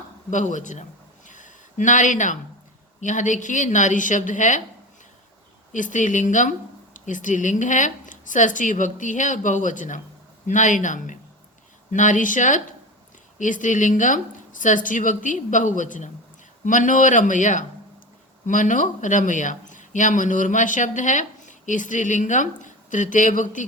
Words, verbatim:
बहुवचनम। नारी नाम, यहाँ देखिए नारी शब्द है, स्त्रीलिंगम स्त्रीलिंग है, षष्ठी विभक्ति है और बहुवचनम नारी नाम में। नारी शब्द, स्त्रीलिंगम, षष्ठी विभक्ति, बहुवचनम। मनोरमया मनोरमया, यहाँ मनोरमा शब्द है, स्त्रीलिंगम, तृतीय विभक्ति